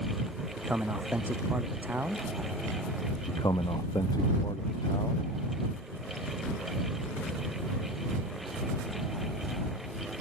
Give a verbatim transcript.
Become an authentic part of the town. Become an authentic part of the town.